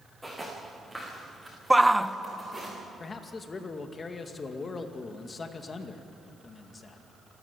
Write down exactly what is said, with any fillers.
Fuck! Perhaps this river will carry us to a whirlpool and suck us under,